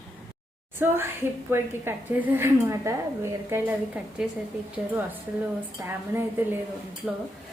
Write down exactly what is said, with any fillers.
So ఇప్పటికి cut చేశారనమాట. బీరకాయలు అవి కట్ చేసి అయితే ఇచ్చారు. అసలు స్టామినా అయితే లేదు ఒంట్లో.